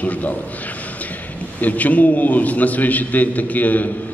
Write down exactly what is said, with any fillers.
Чому на сьогоднішній день таке